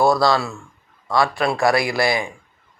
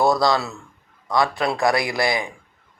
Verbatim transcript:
யோர்தான் ஆற்றங்கரையில்